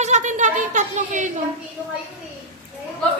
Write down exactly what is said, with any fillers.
Sa atin dati, tatlong kilo.